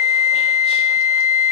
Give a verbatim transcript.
(no speech)